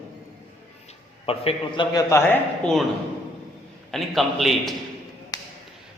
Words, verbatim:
Perfect मतलब क्या होता है? पूर्ण यानी कंप्लीट।